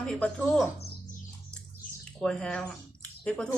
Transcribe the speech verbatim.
พริกปลาทูขวดแห้งพริกปลาทู